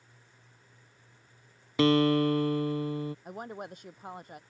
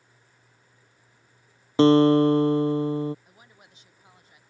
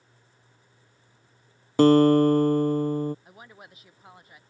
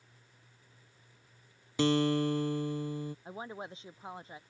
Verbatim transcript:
I wonder whether she apologized.